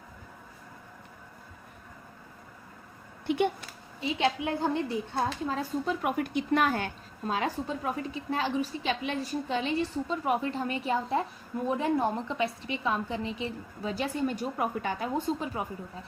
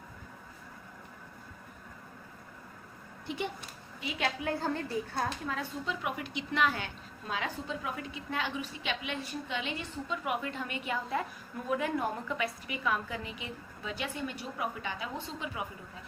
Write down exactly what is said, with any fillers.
ठीक है, ये कैपिटलाइज हमने देखा कि हमारा सुपर प्रॉफिट कितना है, हमारा सुपर प्रॉफिट कितना है। अगर उसकी कैपिटलाइजेशन कर लें, ये सुपर प्रॉफिट हमें क्या होता है, मोर देन नॉर्मल कैपेसिटी पे काम करने के वजह से हमें जो प्रॉफिट आता है वो सुपर प्रॉफिट होता है।